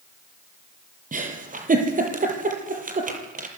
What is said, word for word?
(no speech)